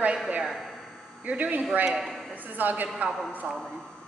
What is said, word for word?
Right there. You're doing great. This is all good problem solving.